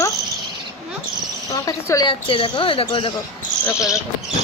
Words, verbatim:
তোমার কাছে চলে যাচ্ছে, দেখো দেখো দেখো দেখো দেখো